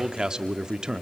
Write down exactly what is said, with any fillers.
Oldcastle would have returned.